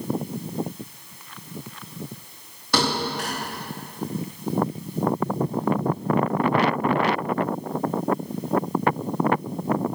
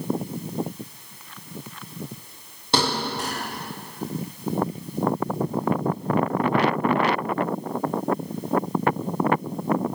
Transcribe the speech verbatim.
(no speech)